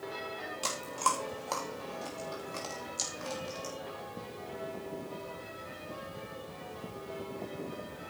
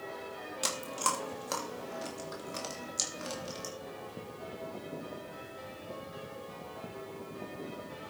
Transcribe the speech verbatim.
(no speech)